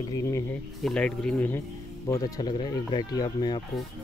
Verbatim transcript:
Green में है, ये लाइट ग्रीन में है, बहुत अच्छा लग रहा है। एक वैरायटी आप मैं आपको